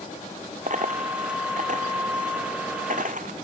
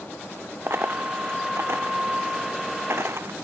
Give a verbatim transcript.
(no speech)